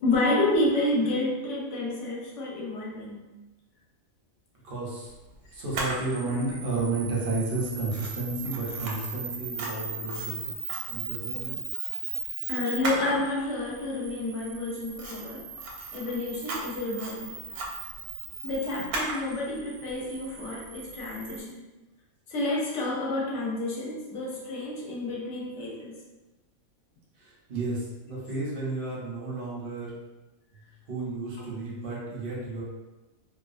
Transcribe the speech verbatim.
Why do people guilt trip themselves for evolving? Because society romant- uh, romanticizes consistency, but consistency without growth is imprisonment. Uh, you are not here to remain one version forever. Evolution is a rebirth. The chapter nobody prepares you for is transition. So let's talk about transitions, those strange in between phases. Yes, the phase when you are no longer who you used to be, but yet you